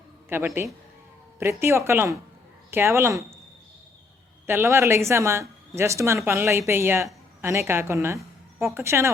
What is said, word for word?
కాబట్టి ప్రతి ఒక్కరం కేవలం తెల్లవారు లెగిసామా జస్ట్ మన పనులు అయిపోయా అనే కాకుండా ఒక్క క్షణం